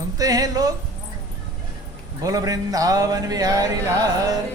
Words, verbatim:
सुनते हैं लोग। बोलो वृंदावन बिहारी लाल।